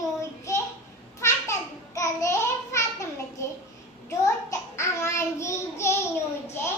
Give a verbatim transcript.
मुझे फाटक करे फाटक मुझे दोस्त आवाज़ी जे मुझे